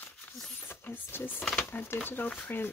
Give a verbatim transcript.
This is just a digital print